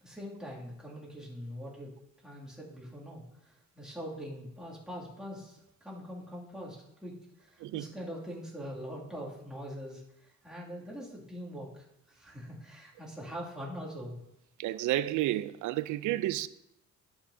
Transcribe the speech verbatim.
the same time, the communication, what you I said before, no, the shouting, pass, pass, pass, come, come, come fast, quick. This kind of things, a lot of noises, and uh, that is the teamwork. That's a have fun also. Exactly. And the cricket is